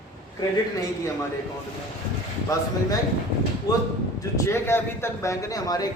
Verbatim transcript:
Credit नहीं थी हमारे अकाउंट में। बात समझ में आई? वो जो चेक है अभी तक बैंक ने हमारे